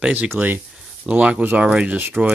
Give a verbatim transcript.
basically the lock was already destroyed.